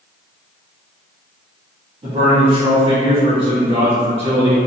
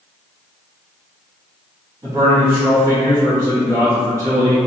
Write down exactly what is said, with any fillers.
The burning of straw figures representing gods of fertility